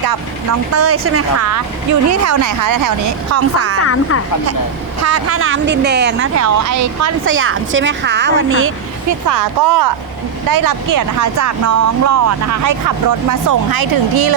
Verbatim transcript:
กับน้องเต้ยใช่ไหมคะอยู่ที่แถวไหนคะแถวนี้คลองสามค่ะท่าท่าน้ำดินแดงนะแถวไอคอนสยามใช่ไหมคะวันนี้พี่จ๋าก็ได้รับเกียรตินะคะจากน้องหลอดนะคะให้ขับรถมาส่งให้ถึงที่